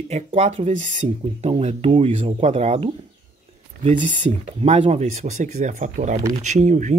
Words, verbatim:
é quatro vezes cinco, então é dois ao quadrado vezes cinco. Mais uma vez, se você quiser fatorar bonitinho, vinte